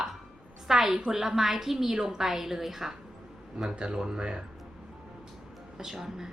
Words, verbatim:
ใส่ผลไม้ที่มีลงไปเลยค่ะมันจะล้นไหมอ่ะช้อนมา